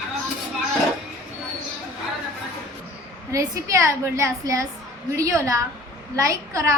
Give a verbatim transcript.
Recipe आवडली असल्यास व्हिडिओला लाईक करा.